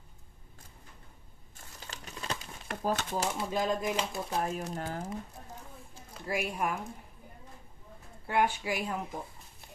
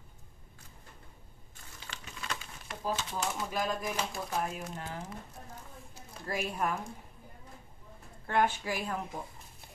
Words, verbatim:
Tapos po, maglalagay lang po tayo ng graham. Crushed graham po.